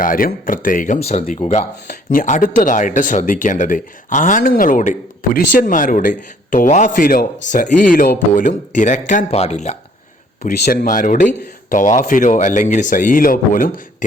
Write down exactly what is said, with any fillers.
കാര്യം പ്രത്യേകം ശ്രദ്ധിക്കുക. ഇനി അടുത്തതായിട്ട് ശ്രദ്ധിക്കേണ്ടത്, ആണുങ്ങളോട് പുരുഷന്മാരോട് തവാഫിലോ സഈയിലോ പോലും തിരക്കാൻ പാടില്ല. പുരുഷന്മാരോട് തവാഫിലോ അല്ലെങ്കിൽ സഈയിലോ പോലും